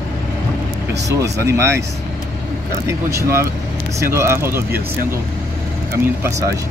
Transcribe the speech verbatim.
pessoas, animais, o cara tem que continuar sendo a rodovia, sendo caminho de passagem.